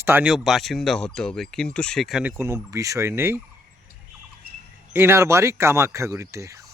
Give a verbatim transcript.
স্থানীয় বাসিন্দা হতে হবে, কিন্তু সেখানে কোনো বিষয় নেই। এনার বাড়ি কামাখ্যাগুড়িতে।